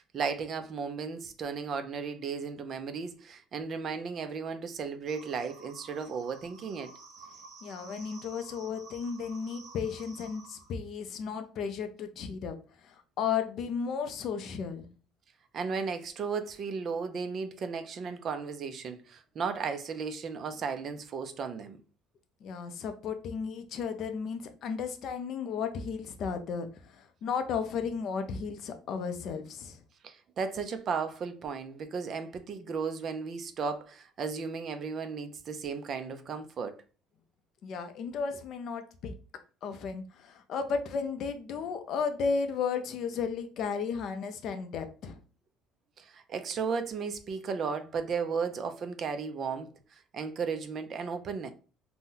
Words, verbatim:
lighting up moments, turning ordinary days into memories, and reminding everyone to celebrate life instead of overthinking it. Yeah, when introverts overthink, they need patience and space, not pressure to cheer up or be more social. And when extroverts feel low, they need connection and conversation, not isolation or silence forced on them. Yeah, supporting each other means understanding what heals the other, not offering what heals ourselves. That's such a powerful point because empathy grows when we stop assuming everyone needs the same kind of comfort. Yeah, introverts may not speak often, uh, but when they do, uh, their words usually carry honest and depth. Extroverts may speak a lot, but their words often carry warmth, encouragement, and openness.